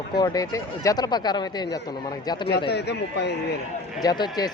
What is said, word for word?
ఒక్కోటి అయితే జతల ప్రకారం అయితే ఏం చెప్తున్నాం మనకి? జత మీద అయితే ముప్పై ఐదు వేలు జత వచ్చేసి